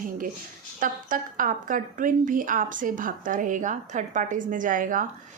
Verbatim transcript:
रहेंगे, तब तक आपका ट्विन भी आपसे भागता रहेगा, थर्ड पार्टीज़ में जाएगा